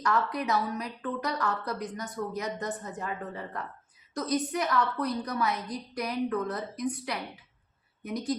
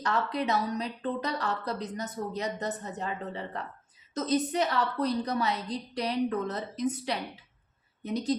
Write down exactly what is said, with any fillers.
आपके डाउन में टोटल आपका बिजनेस हो गया दस हजार डॉलर का, तो इससे आपको इनकम आएगी टेन डॉलर इंस्टेंट, यानी कि